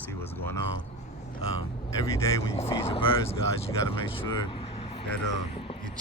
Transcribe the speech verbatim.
See what's going on. Um, every day when you feed your birds, guys, you got to make sure that uh, you